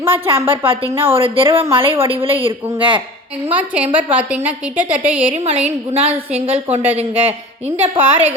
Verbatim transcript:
மெக்மா chamber பார்த்திங்கன்னா ஒரு திரவ மலை வடிவில் இருக்குங்க. மெக்மா சேம்பர் பார்த்திங்கன்னா கிட்டத்தட்ட எரிமலையின் குணாதிசயங்கள் கொண்டதுங்க. இந்த பாறைகள்